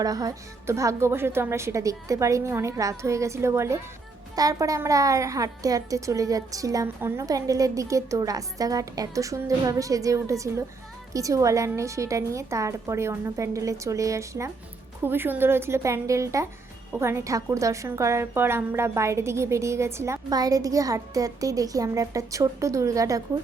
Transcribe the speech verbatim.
করা হয়। তো ভাগ্যবশত আমরা সেটা দেখতে পারিনি, অনেক রাত হয়ে গেছিলো বলে। তারপরে আমরা আর হাঁটতে হাঁটতে চলে যাচ্ছিলাম অন্য প্যান্ডেলের দিকে। তো রাস্তাঘাট এত সুন্দরভাবে সেজে উঠেছিল, কিছু বলার নেই সেটা নিয়ে। তারপরে অন্য প্যান্ডেলে চলে আসলাম, খুবই সুন্দর হয়েছিল প্যান্ডেলটা। ওখানে ঠাকুর দর্শন করার পর আমরা বাইরের দিকে বেরিয়ে গেছিলাম। বাইরের দিকে হাঁটতে হাঁটতেই দেখি আমরা একটা ছোট্ট দুর্গা ঠাকুর।